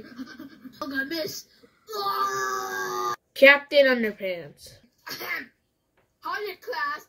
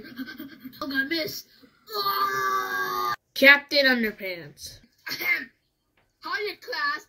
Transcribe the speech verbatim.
I'm gonna miss. Oh! Captain Underpants. Hi, class.